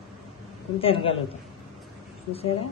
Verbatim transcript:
తినగలుగుతాం. చూసారా?